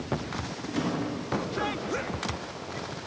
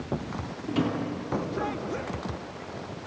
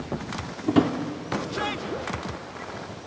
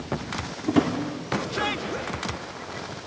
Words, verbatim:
(no speech)